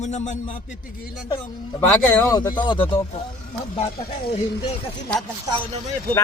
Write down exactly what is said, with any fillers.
mo naman mapipigilan kung... Sabagay, oh, totoo, totoo po. Bata ka o hindi, kasi lahat ng tao naman